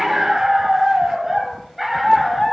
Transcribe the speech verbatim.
(no speech)